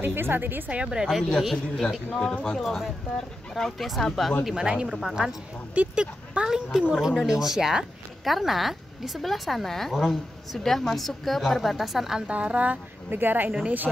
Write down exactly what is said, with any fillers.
T V, saat ini saya berada di titik nol kilometer Merauke Sabang, di mana ini merupakan titik paling timur Indonesia karena di sebelah sana sudah masuk ke perbatasan antara negara Indonesia